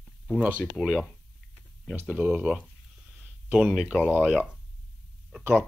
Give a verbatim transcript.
punasipulia ja sitten tota, tota, tonnikalaa ja